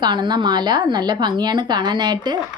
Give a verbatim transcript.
കാണുന്ന മാല നല്ല ഭംഗിയാണ് കാണാനായിട്ട്.